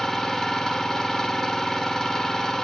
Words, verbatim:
(no speech)